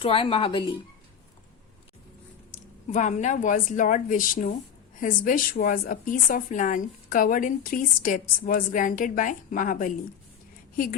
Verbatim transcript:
Troy Mahabali. Vamana was Lord Vishnu. His wish was a piece of land covered in three steps was granted by Mahabali. He